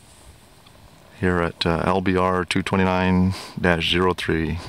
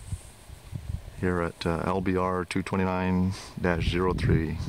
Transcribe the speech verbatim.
here at uh, L B R two twenty-nine dash zero three.